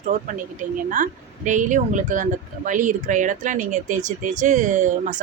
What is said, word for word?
store பண்ணிக்கிட்டிங்கன்னா daily உங்களுக்கு அந்த வலி இருக்கிற இடத்துல நீங்கள் தேய்ச்சி தேய்ச்சி மசாஜ்